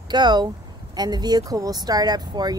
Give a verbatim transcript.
go, and the vehicle will start up for you.